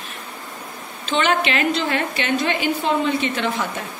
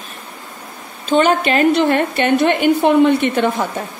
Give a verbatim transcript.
थोड़ा कैन जो है कैन जो है इनफॉर्मल की तरफ आता है,